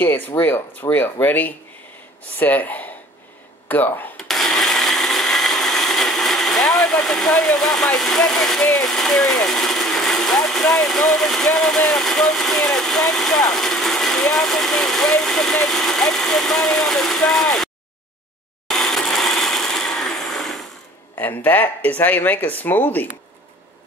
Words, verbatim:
Yeah, it's real. It's real. Ready, set, go. Now I'd like to tell you about my second day experience. Last night, an older gentleman approached me in a tank shop. He offered me ways to make extra money on the side. And that is how you make a smoothie.